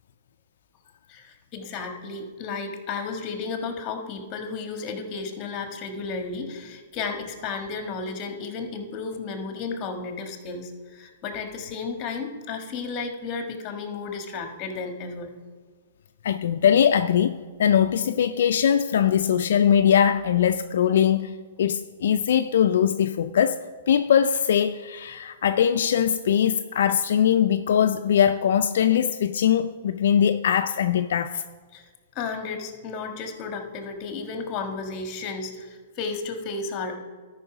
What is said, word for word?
Exactly. Like I was reading about how people who use educational apps regularly can expand their knowledge and even improve memory and cognitive skills. But at the same time, I feel like we are becoming more distracted than ever. I totally agree. The notifications from the social media, endless scrolling, it's easy to lose the focus. People say attention spans are shrinking because we are constantly switching between the apps and the tasks. And it's not just productivity, even conversations face to face are